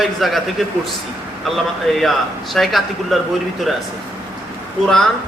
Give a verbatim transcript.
এক জায়গা থেকে পড়ছি, আল্লামা ইয়া শাইখ আতিকুল্লাহর বইয়ের ভিতরে আছে, কোরআন